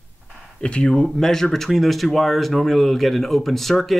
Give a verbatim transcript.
If you measure between those two wires, normally you'll get an open circuit.